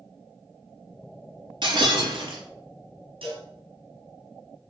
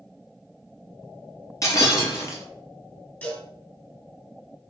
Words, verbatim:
(no speech)